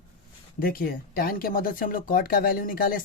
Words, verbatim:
देखिए tan के मदद से हम लोग cot का वैल्यू निकाले